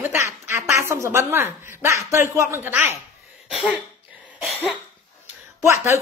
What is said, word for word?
với ta à ta xong rồi bắn mà đã tơi quăng cái này quả tới